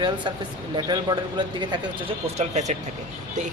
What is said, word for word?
Lateral surface lateral বর্ডারগুলোর দিকে থাকে হচ্ছে যে কোস্টাল ফ্যাসেট থাকে। তো